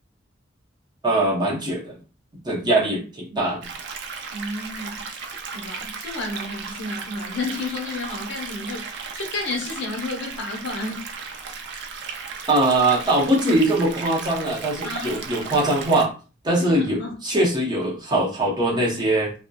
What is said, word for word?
呃，蛮卷的，这压力也挺大的。嗯，是吧？这我还没有很信啊，好像听说那边好像干什么就就干点事情，然后就会被罚款。呃，倒不至于这么夸张啊，但是有有夸张化，但是有确实有好好多那些。